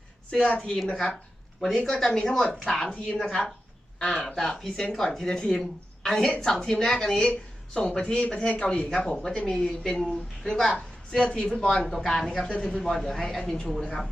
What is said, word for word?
เสื้อทีมนะครับวันนี้ก็จะมีทั้งหมดสามทีมนะครับอ่าจะพรีเซนต์ก่อนทีละทีมอันนี้สองทีมแรกอันนี้ส่งไปที่ประเทศเกาหลีครับผมก็จะมีเป็นเรียกว่าเสื้อทีมฟุตบอลตัวการนี่ครับเสื้อทีมฟุตบอลเดี๋ยวให้แอดมินชูนะครับ